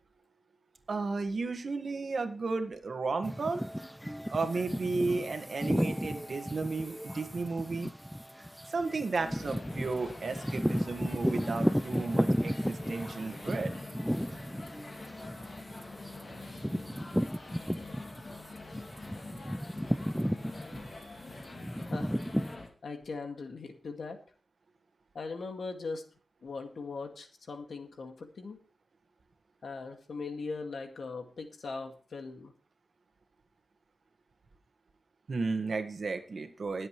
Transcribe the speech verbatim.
Uh, usually a good rom-com or maybe an animated Disney Disney movie. Something that's a pure escapism without too much existential dread. I can relate to that. I remember just want to watch something comforting and familiar like a Pixar film. Hmm, exactly, Troy.